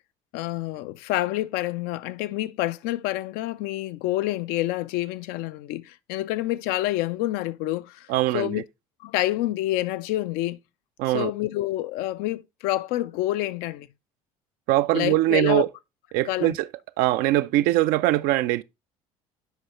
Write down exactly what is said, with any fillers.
ఆహ్, ఫ్యామిలీ పరంగా అంటే మీ పర్సనల్ పరంగా మీ గోల్ ఏంటి? ఎలా జీవించాలనుంది? ఎందుకంటే మీరు చాలా యంగ్ ఉన్నారిప్పుడు. సో, అవునండి. మీకు టైమ్ ఉంది, ఎనర్జీ ఉంది. సో, అవును. మీరు ఆహ్, మీ ప్రాపర్ గోల్ ఏంటండి? ప్రాపర్ గోల్ లైఫ్‌లో నేను ఎలా బతకాలను ఎప్పటినుంచో ఆ! నేను బీటెక్ చదువుతున్నప్పుడే అనుకున్నానండి.